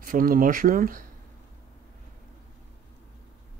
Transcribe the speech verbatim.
from the mushroom.